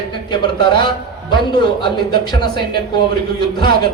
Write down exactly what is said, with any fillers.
ಬರ್ತಾರ ಬಂದು ಅಲ್ಲಿ ದಕ್ಷಿಣ ಸೈನ್ಯಕ್ಕೂ ಅವರಿಗೂ ಯುದ್ಧ ಆಗತ್ತೆ.